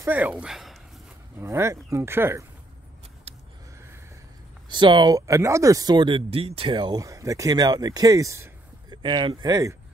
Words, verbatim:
failed. All right, okay. So another sordid detail that came out in the case, and hey,